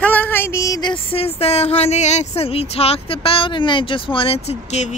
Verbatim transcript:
Hello Heidi, this is the Hyundai Accent we talked about, and I just wanted to give